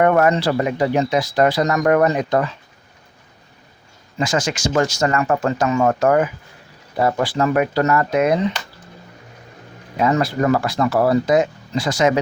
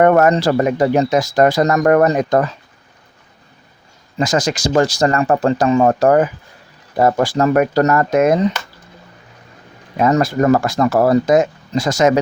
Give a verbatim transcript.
one, so baliktad yung tester. So number one ito, nasa six volts na lang papuntang motor. Tapos number two natin, yan, mas lumakas ng kaunti, nasa seven